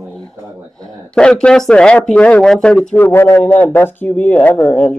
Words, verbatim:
You talk like that. Cody Kessler, R P A, one thirty-three of one ninety-nine, best Q B ever, Andrew.